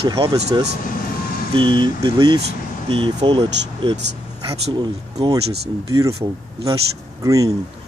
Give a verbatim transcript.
should harvest this. The, the leaves, the foliage, it's absolutely gorgeous and beautiful, lush green.